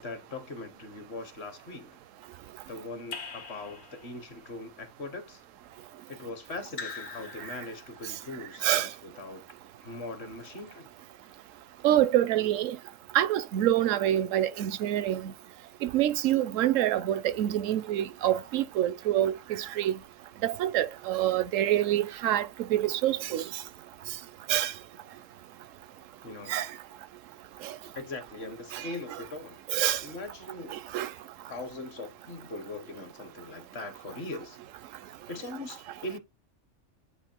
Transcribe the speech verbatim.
that documentary we watched last week, the one about the ancient Rome aqueducts. It was fascinating how they managed to build those things without modern machinery. Oh, totally. I was blown away by the engineering. It makes you wonder about the ingenuity of people throughout history, doesn't it? Uh, they really had to be resourceful. You know, exactly, and the scale of it all. Imagine thousands of people working on something like that for years. It's almost